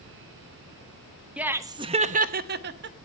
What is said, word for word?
Yes.